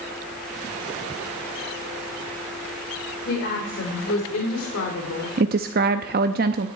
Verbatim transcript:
The accent was indescribable. It described how a gentle